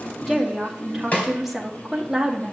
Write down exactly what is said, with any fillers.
Jerry often talked to himself quite loud about it.